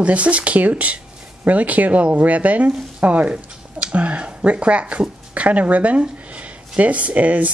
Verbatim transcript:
This is cute. Really cute little ribbon. Or uh, Rick Rack kind of ribbon. This is